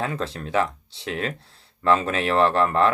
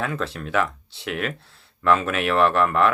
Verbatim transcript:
한 것입니다. 칠. 만군의 여호와가 말